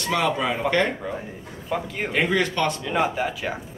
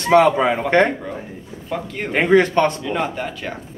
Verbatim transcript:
Smile, Brian, okay? Fuck you, bro. Fuck you. Angry as possible. You're not that jacked.